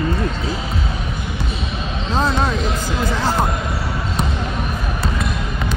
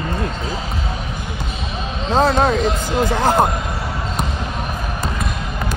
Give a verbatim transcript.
No, no, it's, it was out.